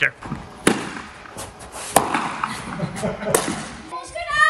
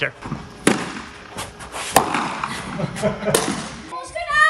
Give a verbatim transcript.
There.